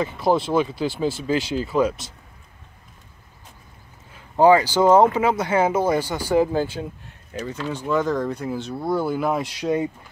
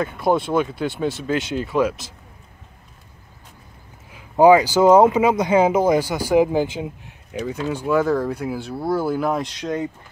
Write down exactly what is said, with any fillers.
Take a closer look at this Mitsubishi Eclipse. Alright, so I open up the handle. As I said, mentioned, everything is leather, everything is really nice shape.